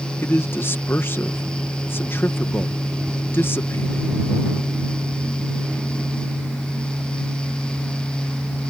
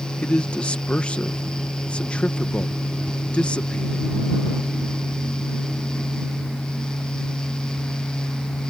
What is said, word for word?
It is dispersive, centrifugal, dissipating.